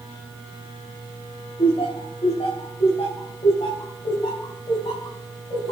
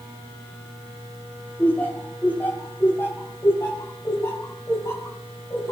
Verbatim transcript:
(no speech)